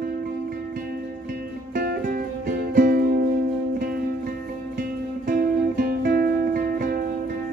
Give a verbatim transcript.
(no speech)